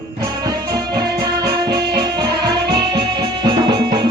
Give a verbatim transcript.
(no speech)